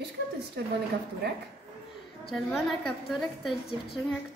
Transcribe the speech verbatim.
Wiesz, kto to jest czerwony kapturek? Czerwony kapturek to jest dziewczyna,